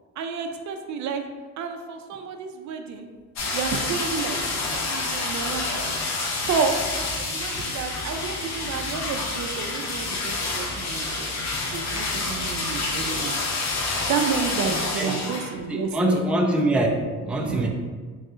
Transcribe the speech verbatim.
And you expect me like, and for somebody's wedding, you are saying like, you know, so imagine that I don't even know at the end of the day, so that means that there is one, one thing me, I, one thing me.